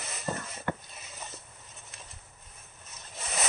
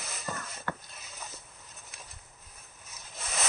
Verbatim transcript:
(no speech)